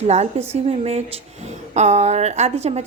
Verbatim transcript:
लाल पिसी हुई मिर्च और आधी चम्मच